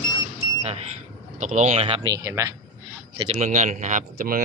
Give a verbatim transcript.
อ่ะตกลงนะครับนี่เห็นไหมใส่จำนวนเงินนะครับจำนวน